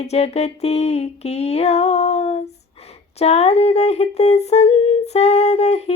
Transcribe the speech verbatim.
जगत की आस, चार रहित संशय रहित